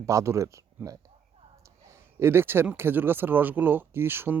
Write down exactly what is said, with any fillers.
বাদুরের ন্যায়। এই দেখছেন খেজুর গাছের রসগুলো কি সুন্দর